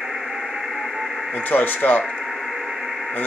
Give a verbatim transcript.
until I stop.